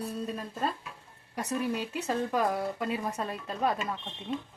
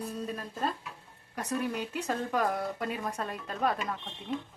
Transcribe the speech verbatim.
ನಂತರ ಕಸೂರಿ ಮೇಥಿ, ಸ್ವಲ್ಪ ಪನ್ನೀರ್ ಮಸಾಲ ಇತ್ತಲ್ವ ಅದನ್ನು ಹಾಕೋತೀನಿ.